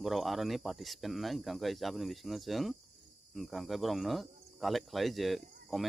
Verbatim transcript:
borok aroni participant nai gangkai aboni bisingo chwng gangkai borok no collect khlai je comment